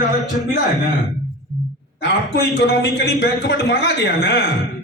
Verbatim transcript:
आरक्षण मिला है ना, आपको इकोनॉमिकली बैकवर्ड माना गया ना।